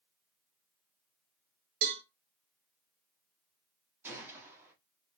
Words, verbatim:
(no speech)